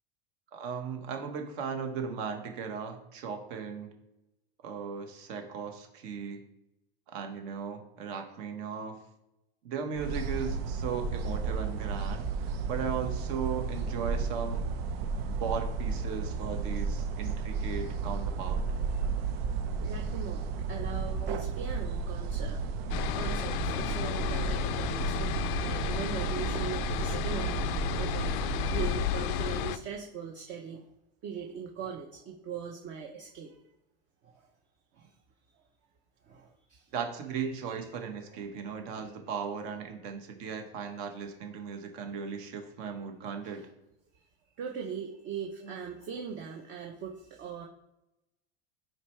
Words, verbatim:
Um, I'm a big fan of the Romantic era, Chopin, uh, Tchaikovsky, and you know, Rachmaninoff. Their music is so emotive and grand, but I also enjoy some ball pieces for these intricate counterpart. Giacomo Allow piano concert concerts also connect immensely. Like even usually sitting on a during particularly stressful study period in college, it was my escape. That's a great choice for an escape. You know, it has the power and intensity. I find that listening to music can really shift my mood, can't it? Totally, if I'm feeling down, I'll put on